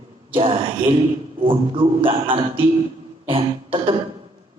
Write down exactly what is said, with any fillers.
jahil, wudhu, nggak ngerti, ya tetap